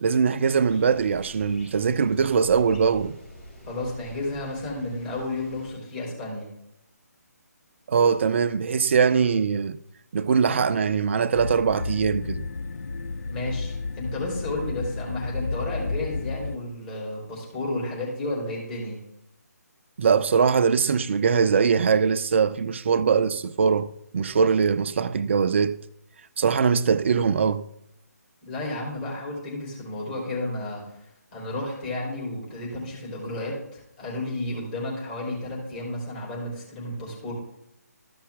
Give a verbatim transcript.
لازم نحجزها من بدري عشان التذاكر بتخلص اول باول. خلاص نحجزها مثلا من أول يوم نوصل فيه أسبانيا. اه تمام، بحيث يعني نكون لحقنا، يعني معانا تلات اربع ايام كده. ماشي، انت بس قول لي بس أهم حاجة، انت ورقك جاهز يعني والباسبور والحاجات دي ولا ايه الدنيا؟ لا بصراحة انا لسه مش مجهز اي حاجة، لسه في مشوار بقى للسفارة، مشوار لمصلحة الجوازات. بصراحة انا مستثقلهم اوي. لا يا عم بقى، حاول تنجز في الموضوع كده. انا انا رحت يعني وابتديت امشي في الاجراءات، قالوا لي قدامك حوالي تلات ايام مثلا عبال ما تستلم الباسبور.